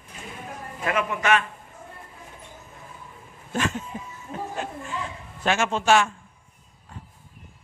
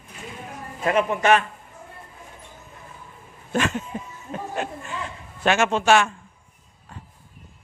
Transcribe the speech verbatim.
Saan ka punta? Saan ka punta?